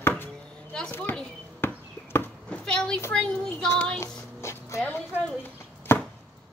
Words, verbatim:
That's forty. Family friendly, guys. Family friendly.